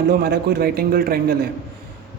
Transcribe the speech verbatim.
लो हमारा कोई right angle triangle है,